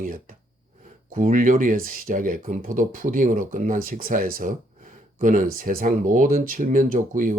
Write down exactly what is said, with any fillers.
이었다. 굴 요리에서 시작해 건포도 푸딩으로 끝난 식사에서 그는 세상 모든 칠면조 구이와